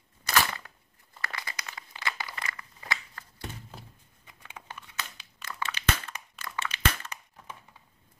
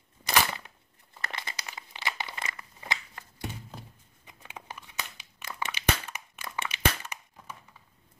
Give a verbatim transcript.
(no speech)